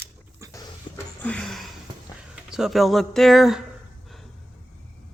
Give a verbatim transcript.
So if y'all look there,